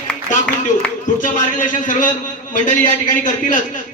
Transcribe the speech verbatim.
दाखवून देऊ. पुढचं मार्गदर्शन सर्व मंडळी या ठिकाणी करतीलच.